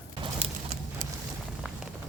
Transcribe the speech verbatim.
(no speech)